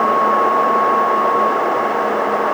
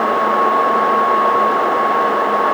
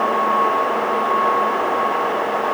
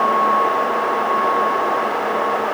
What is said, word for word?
(no speech)